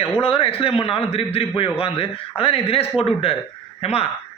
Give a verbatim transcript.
எவ்வளோ தூரம் எக்ஸ்பிளைன் பண்ணாலும் திருப்பி திருப்பி போய் உட்காந்து அதான் நீ தினேஷ் போட்டு விட்டார். ஏமா